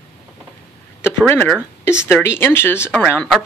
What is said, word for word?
The perimeter is thirty inches around our